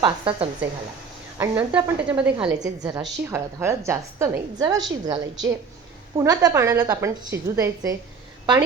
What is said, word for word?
पाच सहा चमचे घाला. आणि नंतर आपण त्याच्यामध्ये घालायचे जराशी हळद. हळद जास्त नाही, जराशीच घालायची. पुन्हा त्या पाण्यालाच आपण शिजू द्यायचे.